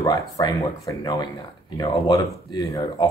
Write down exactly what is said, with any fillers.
right framework for knowing that. You know, a lot of, you know,